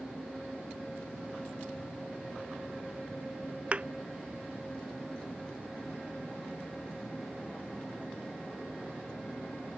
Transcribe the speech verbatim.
(no speech)